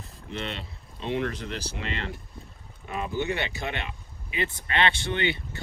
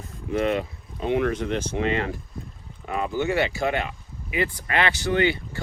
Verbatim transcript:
the owners of this land. Uh, but look at that cutout. It's actually